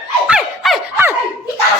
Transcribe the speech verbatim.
Ay! Ay! Ay! Ikaw!